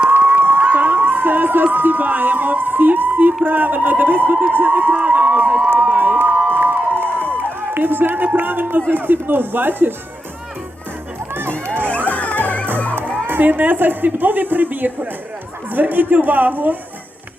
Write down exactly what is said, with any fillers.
Там все заспіваємо. Всі-всі правильно. Дивись, бо ти вже неправильно заспіваєш. Ти вже неправильно застібнув, бачиш? Ти не застібнув і прибіг. Зверніть увагу.